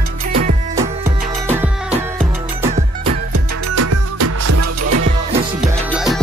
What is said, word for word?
(no speech)